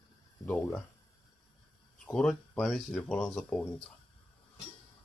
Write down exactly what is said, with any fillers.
долго. Скоро память телефона заполнится.